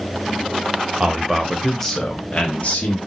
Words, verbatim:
Alibaba did so and seemed